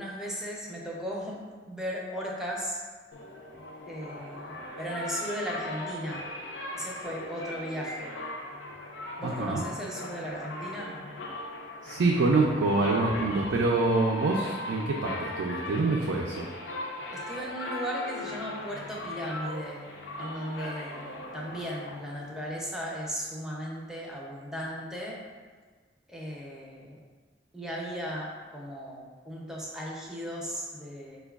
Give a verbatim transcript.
Unas veces me tocó ver orcas, eh, pero en el sur de la Argentina. Ese fue otro viaje. ¿Vos Ajá. conocés el sur de la Argentina? Sí, conozco algunos puntos, pero ¿vos en qué parte estuviste? ¿Dónde fue eso? Estuve en un lugar que se llama Puerto Pirámide, en donde también la naturaleza es sumamente abundante, eh, y había como puntos álgidos de